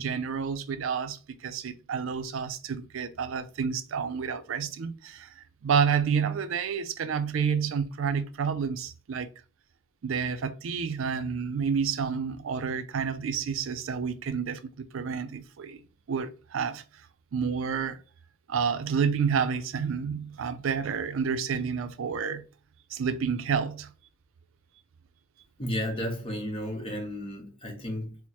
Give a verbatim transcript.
generous with us because it allows us to get a lot of things done without resting. But at the end of the day, it's gonna create some chronic problems like the fatigue and maybe some other kind of diseases that we can definitely prevent if we would have more uh, sleeping habits and a better understanding of our sleeping health. Yeah, definitely. You know, and I think